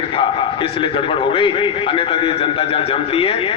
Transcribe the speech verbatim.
था, इसलिए गड़बड़ हो गई, अन्यथा ये जनता जहाँ जमती है